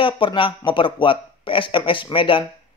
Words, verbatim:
pernah memperkuat P S M S Medan